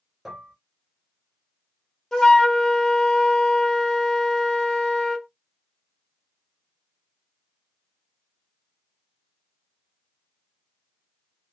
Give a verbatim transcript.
(no speech)